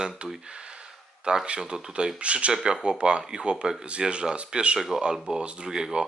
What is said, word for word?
Tak się to tutaj przyczepia chłopa i chłopek zjeżdża z pierwszego albo z drugiego